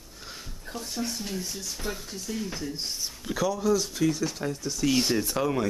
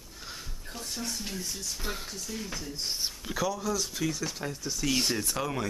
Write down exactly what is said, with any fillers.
Cough sneezes spread diseases. Cough sneezes spread diseases. Oh my